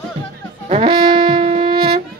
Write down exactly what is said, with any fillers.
(no speech)